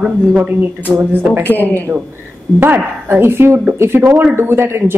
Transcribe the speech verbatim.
this is what you need to do, this is the okay. best thing to do. But uh, if you do, if you don't want to do that in